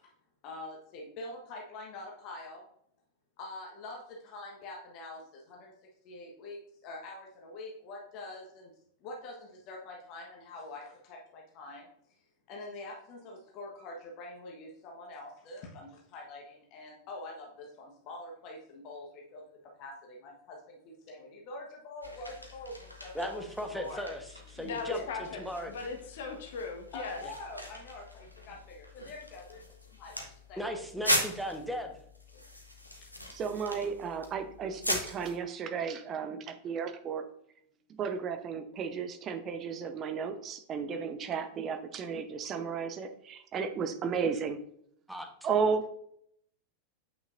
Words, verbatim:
Uh, let's see, build a pipeline, not a pile. Uh, love the time gap analysis, one hundred sixty-eight weeks or hours in a week. What does and what doesn't deserve my time, and how do I protect my time? And in the absence of a scorecard, your brain will use someone else's. I'm just highlighting. And oh, I love this one. Smaller plates and bowls refill to capacity. My husband keeps saying, "We need larger bowls, larger bowls." That was profit no, first, so you jumped to tomorrow. But it's so true. Yes. Oh, I know our plates have got bigger. So there you go. There's some highlights. Nice, nicely done, Deb. So my, uh, I, I spent time yesterday um, at the airport photographing pages, ten pages of my notes, and giving chat the opportunity to summarize it, and it was amazing. Hot. Oh,